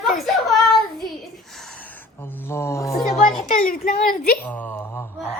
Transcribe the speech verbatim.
الله. بص بقى الحته اللي بتنور دي. اه